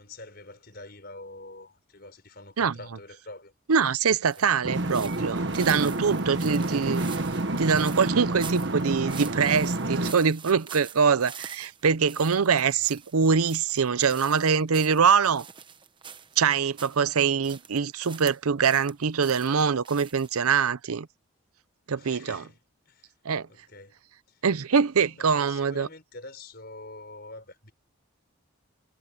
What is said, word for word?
non serve partita I V A o altre cose, ti fanno un No, contratto vero e proprio. no, sei statale proprio, ti danno tutto, ti, ti- ti danno qualunque tipo di, di prestito, di qualunque cosa, perché comunque è sicurissimo, cioè una volta che entri di ruolo, c'hai proprio, sei il, il super più garantito del mondo, come i pensionati, Ok, capito? Eh, ok. e quindi è Vabbè, comodo. sicuramente adesso, vabbè,